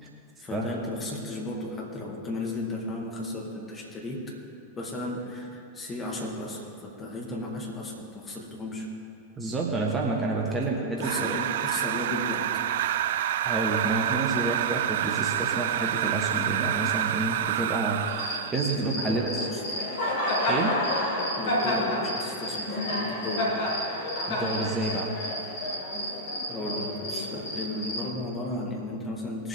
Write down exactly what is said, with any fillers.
فده انت ما خسرتش برضه، حتى لو القيمة نزلت ده فاهم خسرت، انت اشتريت مثلا سي عشرة أسهم، فانت هيفضل معاك عشرة أسهم انت ما خسرتهمش. بالظبط انا فاهمك، انا بتكلم في حته. تخسر ايه؟ تخسر ايه بالظبط؟ هقول لك، ما هو في ناس دلوقتي بقى كانت بتستثمر في حته الاسهم دي، يعني مثلا ايه بتبقى، في ناس بتبقى محلله. بالدولار يا اسطى. ايه؟ بالدولار مش هتستثمر بالدولار. الدولار ازاي بقى؟ أقول لك بص، الضرب عبارة عن إن أنت مثلا